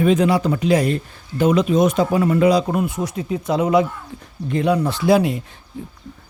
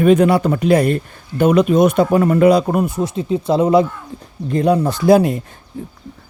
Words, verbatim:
निवेदनात म्हटले आहे, दौलत व्यवस्थापन मंडळाकडून सुस्थितीत चालवला गेला नसल्याने